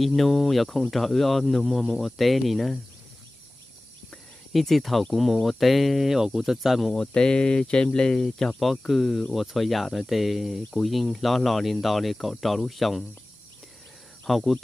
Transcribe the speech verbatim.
ino giờ không trò ư om nụ mua một té này nè ít chỉ thầu của một té ở của tôi chơi một té trên lê cho bó cứ ở xoay giả này để của yên lo lò liền đò để cậu trò lúc chồng họ của